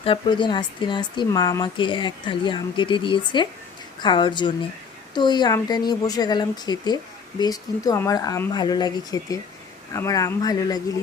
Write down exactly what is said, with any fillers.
তারপরে দিন আস্তে আস্তে মা আমাকে এক থালি আম কেটে দিয়েছে খাওয়ার জন্যে। তো ওই আমটা নিয়ে বসে গেলাম খেতে। বেশ কিন্তু আমার আম ভালো লাগে খেতে, আমার আম ভালো লাগে।